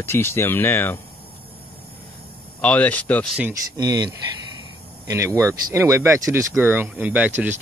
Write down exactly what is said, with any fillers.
teach them now, all that stuff sinks in and it works. Anyway, back to this girl and back to this